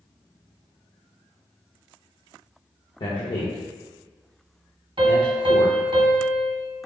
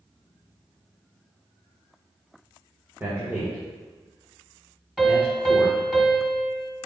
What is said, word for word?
Track eight. Net chord.